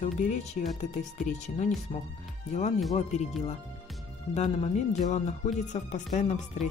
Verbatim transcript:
уберечь ее от этой встречи, но не смог. Дилан его опередила. В данный момент Дилан находится в постоянном стрессе.